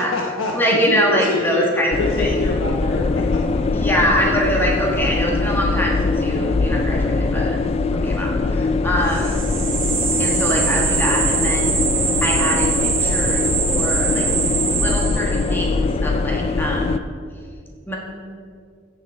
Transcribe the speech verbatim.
Like, you know, like those kinds of things. Yeah, I'm literally like, okay, I know it's been a long time since you, you know, graduated, but okay, mom. Um, and so like I would do that, and then I added pictures or like little certain things of like um.